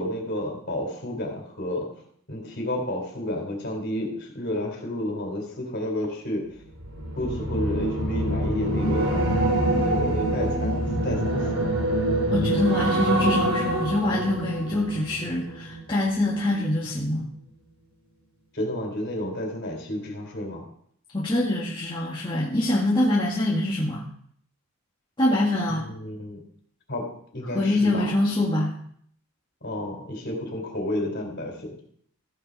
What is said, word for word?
那个饱腹感和嗯提高饱腹感和降低热量摄入的话，我在思考要不要去 Boost 或者 H B 买一点那个那个那个代餐代餐粉。我觉得我还是就至少是，我觉得我还是可以就只吃代谢的碳水就行了。真的吗？你觉得那种代餐奶昔是智商税吗？我真的觉得是智商税。你想，那蛋白奶昔里面是什么？蛋白粉啊，嗯，差不应该和一些维生是吧？素吧。哦，一些不同口味的蛋白粉。